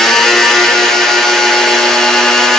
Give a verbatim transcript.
(no speech)